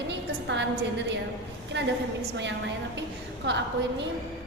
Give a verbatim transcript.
Ini kesetaraan gender ya, mungkin ada feminisme yang lain, tapi kalau aku ini